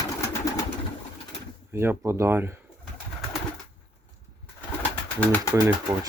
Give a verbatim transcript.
Я подарю. Ніхто не хоче.